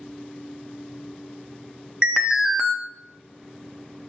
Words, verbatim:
(no speech)